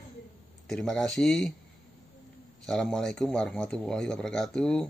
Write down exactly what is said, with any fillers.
Terima kasih. Assalamualaikum warahmatullahi wabarakatuh.